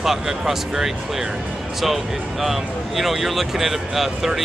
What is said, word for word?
across very clear. So, it, um, you know, you're looking at a, a thirty